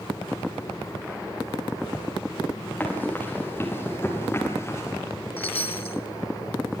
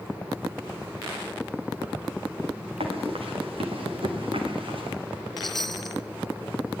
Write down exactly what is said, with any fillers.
(no speech)